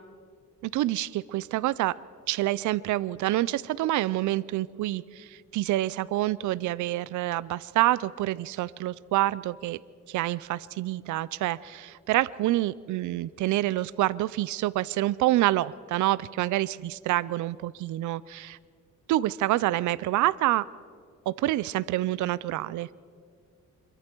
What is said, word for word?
Tu dici che questa cosa ce l'hai sempre avuta, non c'è stato mai un momento in cui ti sei resa conto di aver abbassato oppure dissolto lo sguardo che ti ha infastidita? Cioè, per alcuni, mhmm, tenere lo sguardo fisso può essere un po' una lotta, no, perché magari si distraggono un pochino. Tu questa cosa l'hai mai provata oppure ti è sempre venuto naturale?